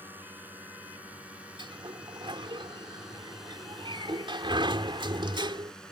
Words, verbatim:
(no speech)